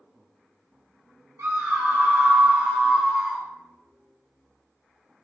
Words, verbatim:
(no speech)